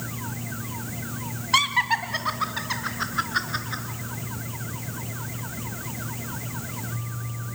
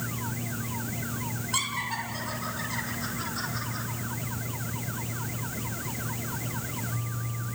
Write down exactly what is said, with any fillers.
(no speech)